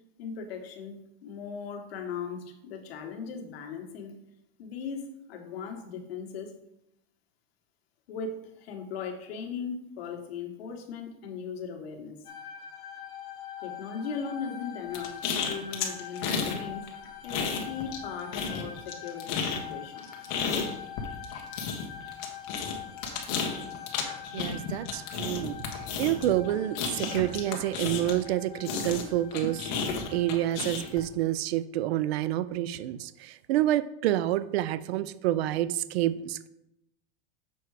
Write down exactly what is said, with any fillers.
in protection more pronounced. The challenge is balancing these advanced defenses with employee training, policy enforcement, and user awareness. Technology alone isn't enough. Human vigilance remains a key part of security equation. Yes, that's true. You know, global security has a- emerged as a critical focus areas as business shift to online operations. You know, while cloud platforms provide scale,